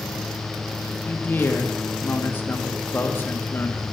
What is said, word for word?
Here, moments now get close and turn